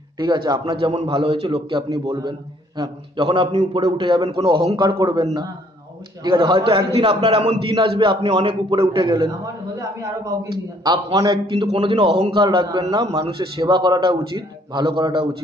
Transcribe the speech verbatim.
ঠিক আছে, আপনার যেমন ভালো হয়েছে লোককে আপনি বলবেন। হ্যাঁ, যখন আপনি উপরে উঠে যাবেন কোনো অহংকার করবেন না, ঠিক আছে। হয়তো একদিন আপনার এমন দিন আসবে আপনি অনেক উপরে উঠে গেলেন, অনেক, কিন্তু কোনোদিনও অহংকার রাখবেন না। মানুষের সেবা করাটা উচিত, ভালো করাটা উচিত।